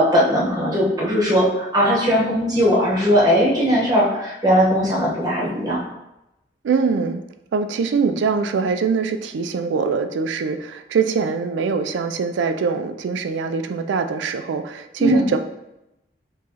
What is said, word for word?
本能，可能就不是说啊他居然攻击我，而是说哎这件事儿原来跟我想的不大一样。嗯，哦，其实你这样说还真的是提醒我了，就是之前没有像现在这种精神压力这么大的时候，其实整嗯